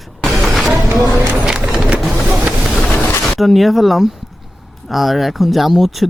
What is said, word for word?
নিয়ে ফেললাম আর এখন যাবো হচ্ছে